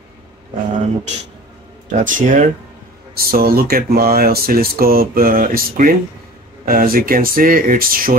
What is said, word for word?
and that's here. So look at my oscilloscope uh, screen. As you can see, it's showing